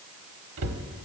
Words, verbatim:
(no speech)